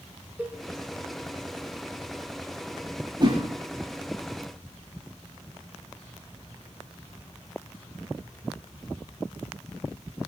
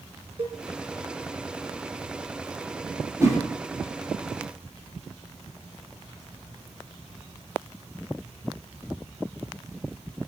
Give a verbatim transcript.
(no speech)